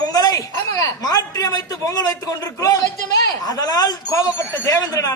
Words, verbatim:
பொங்கலை மாற்றி அமைத்து பொங்கல் வைத்துக் கொண்டிருக்கிறோம். அதனால் கோபப்பட்ட தேவேந்திரன்